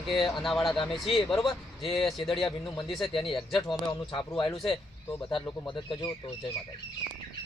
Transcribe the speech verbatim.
કે અનાવાડા ગામે છીએ બરોબર, જે સેદડિયા ભીમનું મંદિર છે તેની એક્ઝેક્ટ હોમે અમનું છાપરું આવેલું છે, તો બધા જ લોકો મદદ કરજો. તો જય માતાજી.